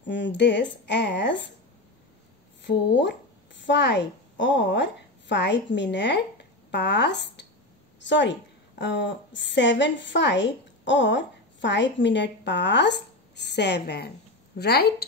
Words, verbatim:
this as four five or five minute past sorry uh, seven five or five minute past seven, right?